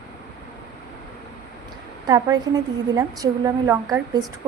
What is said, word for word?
তারপর এখানে দিয়ে দিলাম যেগুলো আমি লঙ্কার পেস্ট